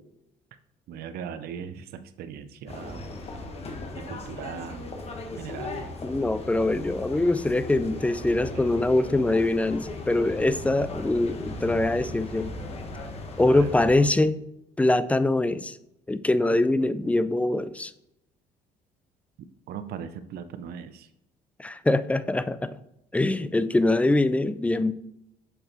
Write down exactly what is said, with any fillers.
Muy agradable esta experiencia. No, pero a ver, yo, a mí me gustaría que te hicieras con una última adivinanza, pero esta mm, te la voy a decir yo. Oro parece, plata no es. El que no adivine, bien bobo es. Oro parece plata, no es. El que no adivine, bien